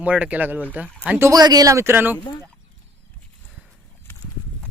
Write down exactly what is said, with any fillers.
शंभर टक्के लागेल बोलतं. आणि तो बघा गेला मित्रांनो.